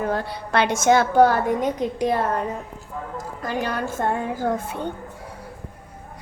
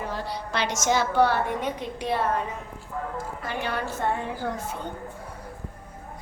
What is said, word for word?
പഠിച്ചത്. അപ്പോൾ അതിന് കിട്ടിയതാണ് അൺനോൺ ട്രോഫി.